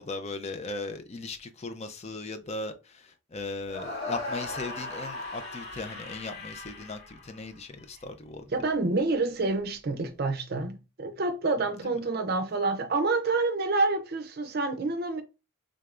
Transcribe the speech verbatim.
da böyle e, ilişki kurması ya da e, yapmayı sevdiğin en aktivite hani en yapmayı sevdiğin aktivite neydi şeyde Stardew Ya Valley'de? ben Mayer'ı sevmiştim ilk başta. Tatlı adam, tonton adam falan filan. Aman Tanrım neler yapıyorsun sen? İnanamıyorum.